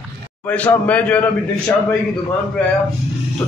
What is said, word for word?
भाई साहब मैं जो है ना अभी दिलशाद भाई की दुकान पे आया तो